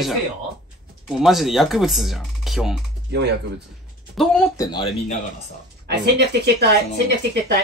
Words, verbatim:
じゃん。もうマジで薬物じゃん、基本。よん薬物。どう思ってんのあれ見ながらさ。あれ戦略的撤退、戦略的撤退。